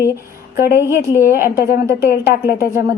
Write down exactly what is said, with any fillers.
कढई घेतली आणि त्याच्यामध्ये तेल टाकलं, त्याच्यामध्ये